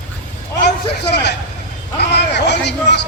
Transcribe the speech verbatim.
आवश्यक समय हमारे